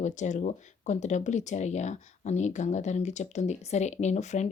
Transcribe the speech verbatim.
వచ్చారు, కొంత డబ్బులు ఇచ్చారయ్యా అని గంగాధరంకి చెప్తుంది. సరే నేను ఫ్రెండ్